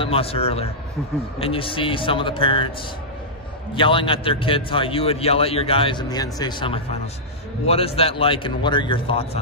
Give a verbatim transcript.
Muster earlier, and you see some of the parents yelling at their kids how you would yell at your guys in the N C A A semifinals. What is that like, and what are your thoughts on it?